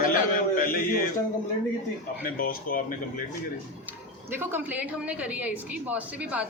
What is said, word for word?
पहले ही कंप्लेंट नहीं की थी अपने बॉस को, आपने कंप्लेंट नहीं करी? देखो कंप्लेंट हमने करी है इसकी, बॉस से भी बात